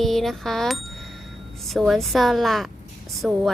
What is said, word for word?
นะคะสวนสละสวน